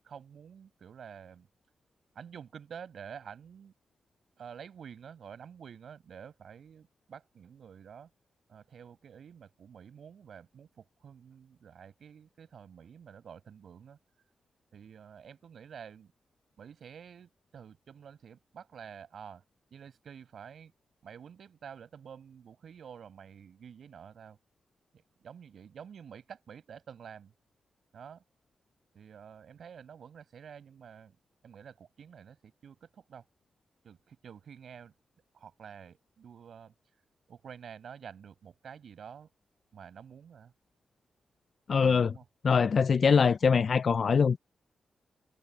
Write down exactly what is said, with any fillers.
không muốn, kiểu là, ảnh dùng kinh tế để ảnh, ờ, lấy quyền á, gọi là, nắm quyền á, để phải bắt những người đó, ờ, theo cái ý mà của Mỹ muốn và muốn phục hưng lại cái cái thời Mỹ mà nó, gọi là, thịnh vượng á. Thì, ờ, em có nghĩ là Mỹ sẽ từ chung lên sẽ bắt là, ờ, Zelensky phải mày quýnh tiếp tao để tao bơm vũ khí vô rồi mày ghi giấy nợ tao. Giống như vậy, giống như Mỹ cách Mỹ đã từng làm. Đó. Thì, ờ, em thấy là nó vẫn đã xảy ra nhưng mà em nghĩ là cuộc chiến này nó sẽ chưa kết thúc đâu. Trừ khi trừ khi Nga hoặc là đưa Ukraine nó giành được một cái gì đó mà nó muốn hả? Ừ, Đúng không? rồi tao sẽ trả lời cho mày hai câu hỏi luôn.